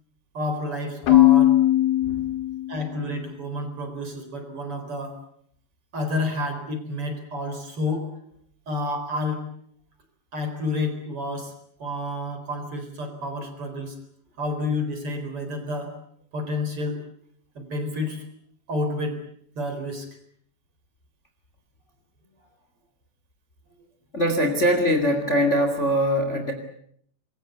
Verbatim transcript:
of lives are accelerate human progresses, but one of the other hand, it might also uh, al- accelerate was uh, conflicts or power struggles. How do you decide whether the potential benefits outweigh the risk? That's exactly that kind of uh,